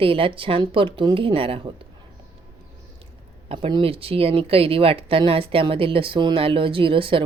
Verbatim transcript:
तेलात छान परतून घेणार आहोत. आपण मिरची आणि कैरी वाटतानाच त्यामध्ये लसूण, आलं, जिरं सर्व